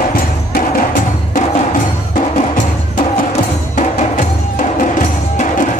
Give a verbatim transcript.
(no speech)